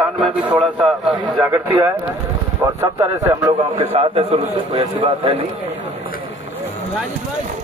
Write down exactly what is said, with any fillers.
में भी थोड़ा सा जागृति है और सब तरह से हम लोग आपके साथ है, शुरू से कोई ऐसी बात है नहीं।